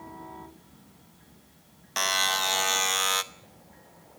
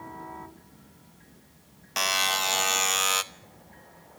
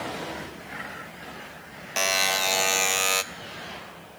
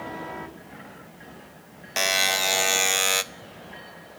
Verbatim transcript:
(no speech)